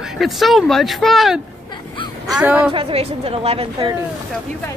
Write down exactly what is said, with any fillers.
It's so much fun. So, our lunch reservation's at eleven thirty, so if you guys